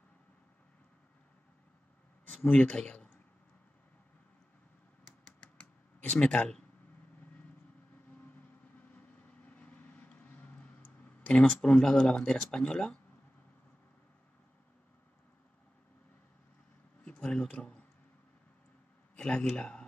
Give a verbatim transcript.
Es muy detallado. Es metal. Tenemos por un lado la bandera española y por el otro el águila